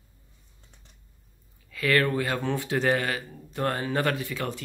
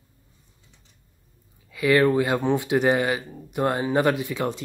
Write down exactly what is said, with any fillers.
Here we have moved to the to another difficulty.